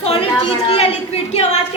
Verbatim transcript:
solid चीज की या लिक्विड की आवाज